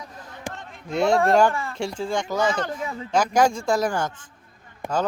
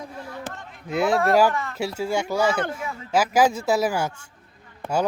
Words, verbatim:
বিরাট খেলছে যে একলা একাই জিতালে ম্যাচ।